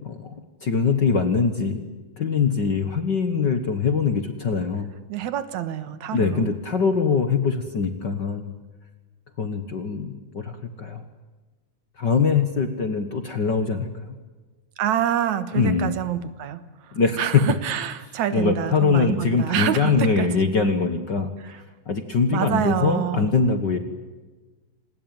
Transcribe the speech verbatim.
어 지금 선택이 맞는지 틀린지 확인을 좀 해 보는 게 좋잖아요. 네 해 봤잖아요 네 타로로. 근데 타로로 해 보셨으니까 그거는 좀 뭐라 그럴까요? 다음에 했을 때는 또 잘 나오지 않을까요? 아 될 때까지 음. 한번 볼까요? 네. 잘 뭔가 된다. 돈 많이 타로는 지금 번다. 그럴 당장을 때까지. 얘기하는 거니까 아직 준비가 안 돼서 안 맞아요. 된다고 얘